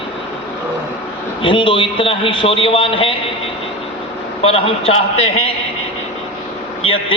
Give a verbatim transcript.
हिंदू इतना ही शौर्यवान है, पर हम चाहते हैं कि